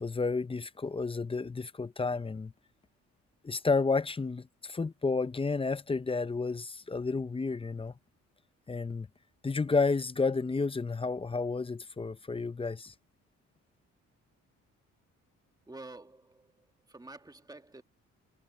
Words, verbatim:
was very difficult. Was a di- difficult time, and start watching football again after that was a little weird, you know. And did you guys got the news, and how how was it for for you guys? Well, from my perspective,